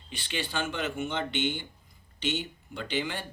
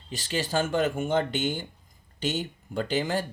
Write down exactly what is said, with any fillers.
इसके स्थान पर रखूँगा डी टी बटे में